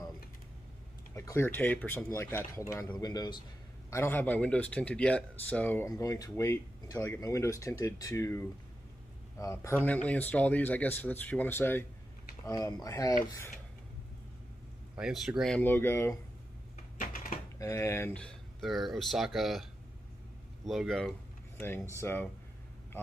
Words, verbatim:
um, like clear tape or something like that to hold on to the windows. I don't have my windows tinted yet, so I'm going to wait until I get my windows tinted to uh, permanently install these, I guess if that's what you want to say. Um, I have my Instagram logo and their Osaka logo thing, so